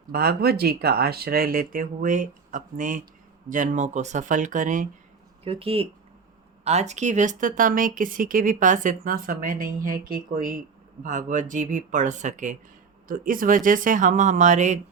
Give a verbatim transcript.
भागवत जी का आश्रय लेते हुए अपने जन्मों को सफल करें, क्योंकि आज की व्यस्तता में किसी के भी पास इतना समय नहीं है कि कोई भागवत जी भी पढ़ सके। तो इस वजह से हम हमारे